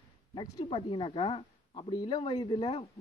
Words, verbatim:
next பார்த்தீங்கன்னாக்கா அப்படி இளம் வயதில்